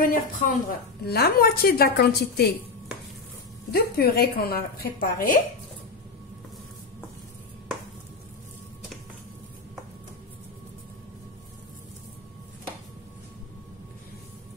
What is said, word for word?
venir prendre la moitié de la quantité de purée qu'on a préparée.